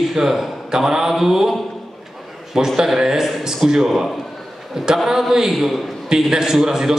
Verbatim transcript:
kamarádů Božta Grést z Kužova. Kamarádů jich, těch nechci urazit